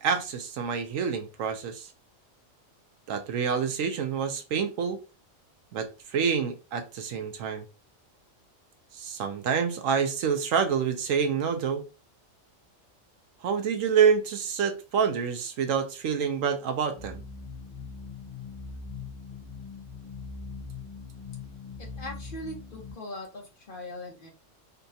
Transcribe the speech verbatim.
access to my healing process. That realization was painful, but freeing at the same time. Sometimes I still struggle with saying no though. How did you learn to set boundaries without feeling bad about them? It actually took a lot of trial and error.